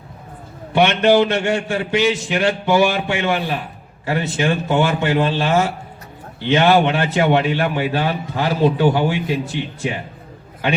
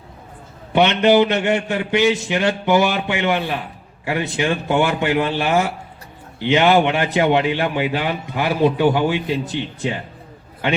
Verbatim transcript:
पांडवनगर तर्फे शरद पवार पैलवानला, कारण शरद पवार पैलवानला या वडाच्या वाडीला मैदान फार मोठं व्हावं त्यांची इच्छा आहे.